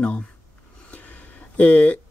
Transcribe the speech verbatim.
No. Eh,